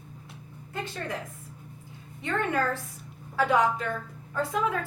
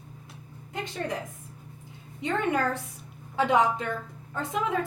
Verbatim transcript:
Picture this. You're a nurse, a doctor, or some other